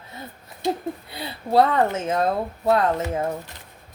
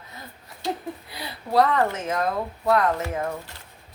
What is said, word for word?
Why, Leo? Why, Leo?